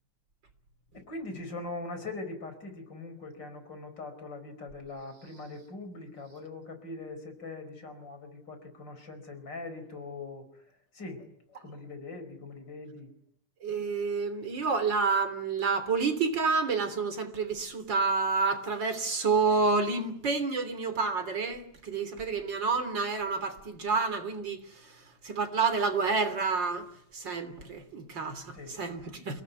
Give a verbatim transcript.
E quindi ci sono una serie di partiti comunque che hanno connotato la vita della Prima Repubblica. Volevo capire se te, diciamo, avevi qualche conoscenza in merito. Sì, come li vedevi, come li vedi. Eh, io la, la politica me la sono sempre vissuta attraverso l'impegno di mio padre, perché devi sapere che mia nonna era una partigiana, quindi si parlava della guerra sempre in casa, Sì. sempre.